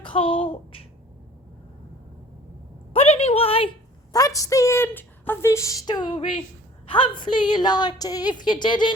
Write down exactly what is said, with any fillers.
court. But anyway, that's the end of this story. Hopefully you liked it. If you didn't,